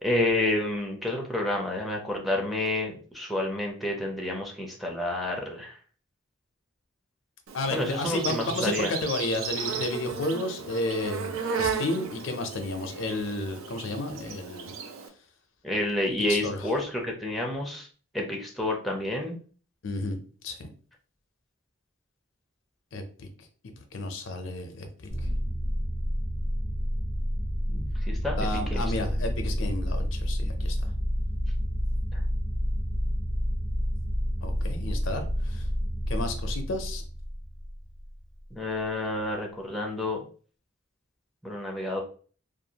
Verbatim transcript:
Em, ¿qué otro programa? Déjame acordarme. Usualmente tendríamos que instalar. A ver, Bueno, esos son así, los que va- más vamos a ir por usaría. categorías de, vi- de videojuegos, eh, Steam y qué más teníamos. El, ¿cómo se llama? El El Epic E A Store. Sports creo que teníamos. Epic Store también. Ujú, sí, Epic. ¿Y por qué no sale Epic? Sí está, Epic Ah, ah, Games. mira, Epic's Game Launcher, sí, aquí está. Ok, instalar. ¿Qué más cositas? Ah, recordando. Bueno, navegador.